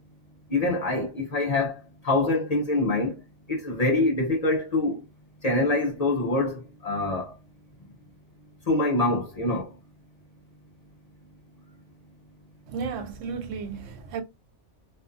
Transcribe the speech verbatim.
Even I, if I have thousand things in mind, it's very difficult to channelize those words uh, through my mouth, you know. Yeah, absolutely. I